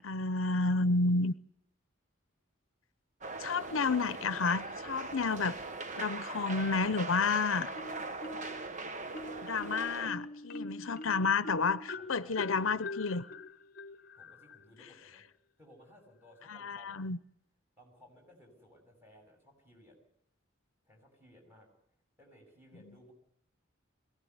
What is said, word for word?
ชอบแนวไหนอะคะชอบแนวแบบรอมคอมไหมหรือว่าดราม่าพี่ไม่ชอบดราม่าแต่ว่าเปิดทีไรดราม่าทุกทีเลยผมจริงผมดูได้หมดเลยนะคือผมมาถ้าส่วนตัวชออ่บรอมคอมารอมคอมมันก็สืบสวนแต่แฟนอ่ะชอบพีเรียดแฟนชอบพีเรียดมากแล้วไหนพีเรียดดู